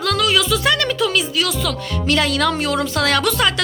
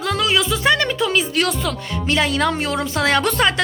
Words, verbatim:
uyuyorsun? Sen de mi Tom izliyorsun? Mila inanmıyorum sana ya. Bu saatte